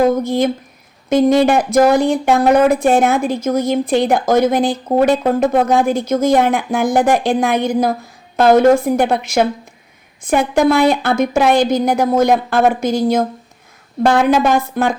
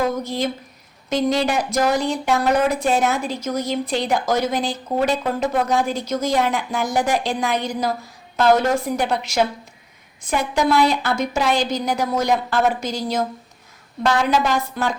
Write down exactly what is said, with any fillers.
പോവുകയും പിന്നീട് ജോലിയിൽ തങ്ങളോട് ചേരാതിരിക്കുകയും ചെയ്ത ഒരുവനെ കൂടെ കൊണ്ടുപോകാതിരിക്കുകയാണ് നല്ലത് എന്നായിരുന്നു പൗലോസിന്റെ പക്ഷം. ശക്തമായ അഭിപ്രായ ഭിന്നത മൂലം അവർ പിരിഞ്ഞു. ബാർണബാസ്